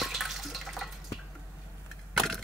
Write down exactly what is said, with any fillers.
(no speech)